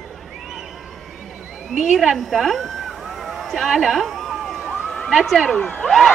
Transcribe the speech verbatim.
మీరంతా చాలా నచ్చారు.